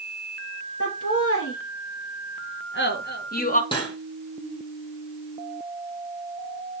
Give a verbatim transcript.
The boy. Oh, you are...